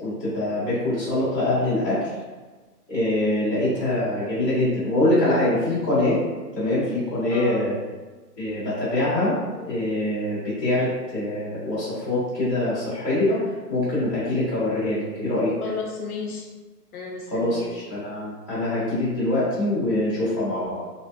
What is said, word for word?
كنت ب باكل سلطة قبل الأكل، آآ لقيتها جميلة جدًا، وأقول لِك على حاجة في قناة تمام، في قناة إمم. آآ باتابعها آآ بتاعة وصفات كده صحية، ممكن آجي لِك أوريها لِك، إيه رأيِك؟ خلاص ماشي، أنا خلاص مستنياك. ماشي، أنا أنا هاجي لِك دلوقتي ونشوفها مع بعض.